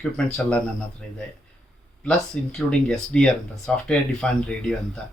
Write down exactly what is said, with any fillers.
Equipments ಎಲ್ಲ ನನ್ನ ಹತ್ರ ಇದೆ. Plus including S D R ಅಂತ, ಸಾಫ್ಟ್ವೇರ್ ಡಿಫೈನ್ಡ್ ರೇಡಿಯೋ ಅಂತ,